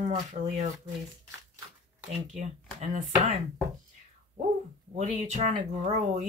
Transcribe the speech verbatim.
One more for Leo, please. Thank you. And the sign. Ooh, what are you trying to grow?